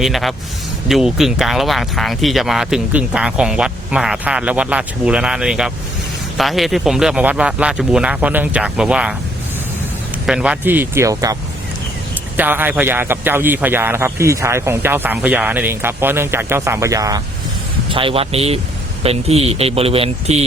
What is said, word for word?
นี้นะครับอยู่กึ่งกลางระหว่างทางที่จะมาถึงกึ่งกลางของวัดมหาธาตุและวัดราชบูรณะนั่นเองครับสาเหตุที่ผมเลือกมาวัดราชบูรณะเพราะเนื่องจากแบบว่าเป็นวัดที่เกี่ยวกับเจ้าอ้ายพญากับเจ้ายี่พญานะครับพี่ชายของเจ้าสามพญานั่นเองครับเพราะเนื่องจากเจ้าสามพญาใช้วัดนี้เป็นที่ไอ้บริเวณที่